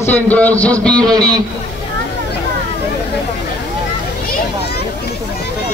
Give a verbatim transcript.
And girls, just be ready.